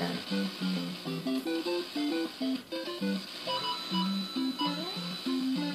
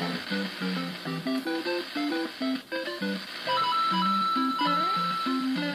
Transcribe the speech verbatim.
(no speech)